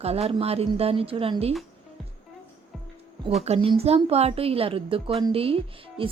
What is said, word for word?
Colour మారిందని చూడండి. ఒక నిమిషం పాటు ఇలా రుద్దుకోండి. ఈ